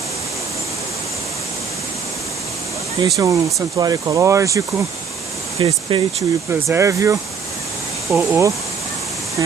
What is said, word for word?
Este é um santuário ecológico. Respeite-o e o preserve-o. Oh, oh.